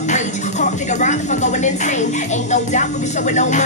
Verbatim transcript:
You can't figure out if I'm going insane. Ain't no doubt we'll be showing no money.